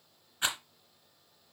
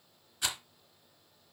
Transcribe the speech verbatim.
(no speech)